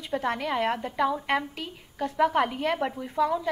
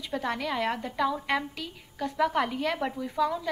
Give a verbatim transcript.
कुछ बताने आया, द टाउन एम्प्टी, कस्बा खाली है, बट वी फाउंड